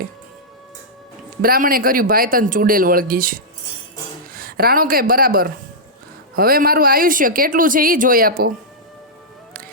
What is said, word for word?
બ્રાહ્મણે કર્યું, ભાઈ તને ચૂડેલ વળગીશ. રાણો કહે, બરાબર, હવે મારું આયુષ્ય કેટલું છે એ જોઈ આપો.